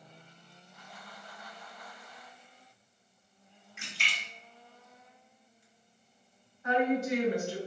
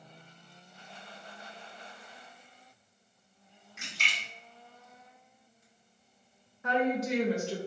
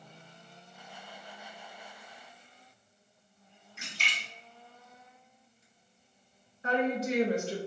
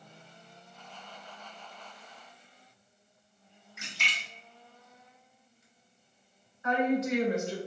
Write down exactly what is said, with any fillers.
How do you do, Mister